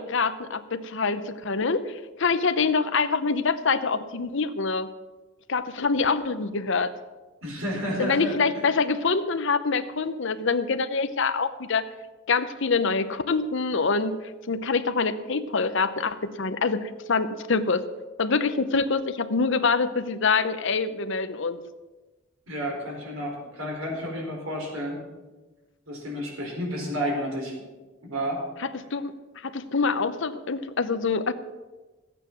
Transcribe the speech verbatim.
Raten abbezahlen zu können, kann ich ja denen doch einfach mal die Webseite optimieren. Ich glaube, das haben die auch noch nie gehört. Also wenn die vielleicht besser gefunden und haben mehr Kunden, also dann generiere ich ja auch wieder ganz viele neue Kunden und somit kann ich doch meine PayPal-Raten abbezahlen. Also es war ein Zirkus. Es war wirklich ein Zirkus. Ich habe nur gewartet, bis sie sagen, ey, wir melden uns. Ja, kann ich mir, nach, kann, kann ich mir auf jeden Fall vorstellen, dass dementsprechend ein bisschen eigenartig war. Hattest du, hattest du mal auch so, also so